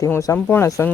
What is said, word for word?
હું સંપૂર્ણ